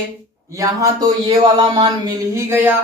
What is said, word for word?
यहाँ तो ये वाला मान मिल ही गया।